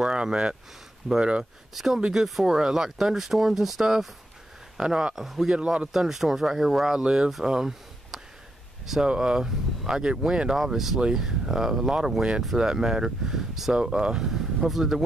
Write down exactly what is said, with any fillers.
where I'm at. But uh, it's gonna be good for uh, like thunderstorms and stuff. I know I, we get a lot of thunderstorms right here where I live. Um, so uh, I get wind, obviously, uh, a lot of wind for that matter. So uh, hopefully the wind